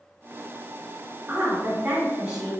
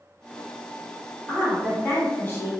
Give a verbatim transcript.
Ah, the tank machine.